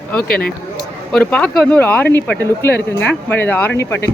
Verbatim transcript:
ஓகேண்ணே. ஒரு பார்க்க வந்து ஒரு ஆரணி பட்டு லுக்கில் இருக்குங்க. பட் இது ஆரணி பட்டு